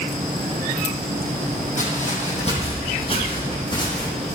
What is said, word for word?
(no speech)